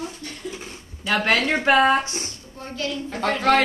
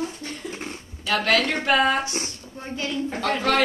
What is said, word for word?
Now bend your backs. We're getting